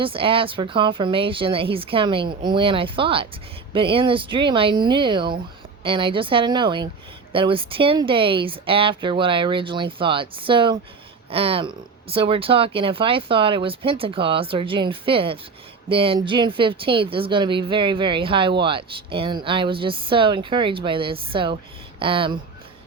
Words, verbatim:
Just asked for confirmation that he's coming when I thought. But in this dream, I knew, and I just had a knowing, that it was ten days after what I originally thought. So, um, so we're talking, if I thought it was Pentecost or June fifth, then June fifteenth is going to be very, very high watch. And I was just so encouraged by this. So, um,